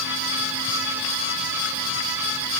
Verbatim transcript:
(no speech)